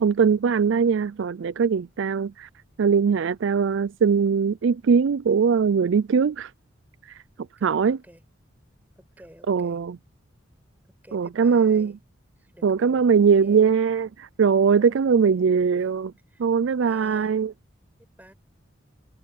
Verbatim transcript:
thông tin của anh đó nha, rồi để có gì tao tao liên hệ, tao ờ, xin ý kiến của ờ, người đi trước, học hỏi. Ok, ok, Ồ, ok, ok, ồ bye cảm ơn, bye. Đừng ồ có cảm ơn buồn mày nhiều nha. nha. Rồi tôi cảm ơn mày nhiều. Thôi bye Bye, bye. bye bye.